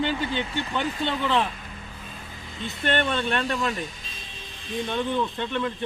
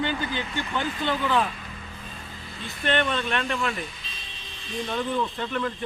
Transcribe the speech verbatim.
గవర్నమెంట్కి ఎట్టి పరిస్థితుల్లో కూడా ఇస్తే వాళ్ళకి ల్యాండ్ ఇవ్వండి, ఈ నలుగురు సెటిల్మెంట్